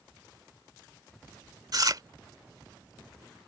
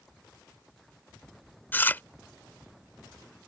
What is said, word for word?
(no speech)